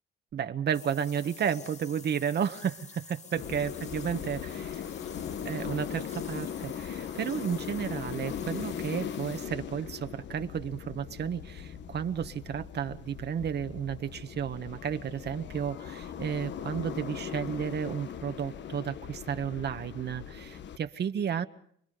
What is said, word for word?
Beh, un bel guadagno di tempo devo dire, no, perché effettivamente è una terza parte. Però in generale quello che può essere poi il sovraccarico di informazioni quando si tratta di prendere una decisione, magari per esempio, ehm, quando devi scegliere un prodotto da acquistare online, ti affidi a